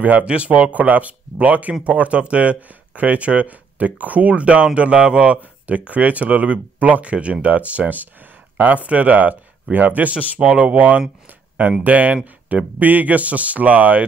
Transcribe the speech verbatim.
We have this wall collapse blocking part of the crater. They cool down the lava. They create a little bit blockage in that sense. After that, we have this smaller one, and then the biggest slide